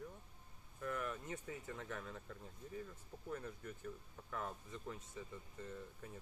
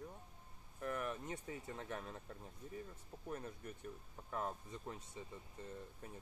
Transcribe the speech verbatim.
Не стоите ногами на корнях деревьев, спокойно ждете, пока закончится этот конец